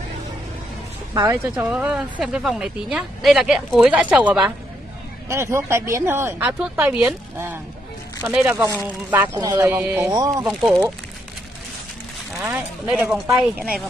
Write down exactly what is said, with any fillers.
Bà ơi cho cháu xem cái vòng này tí nhá. Đây là cái cối dã trầu à bà? Đây là thuốc tai biến thôi. À thuốc tai biến. À. Còn đây là vòng bạc của người, vòng cổ. Vòng cổ. Đấy, đây là vòng tay. Cái này vòng